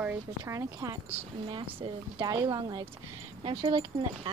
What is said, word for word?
We're trying to catch massive daddy long legs. And I'm sure like in the